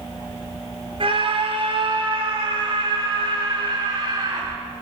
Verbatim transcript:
(no speech)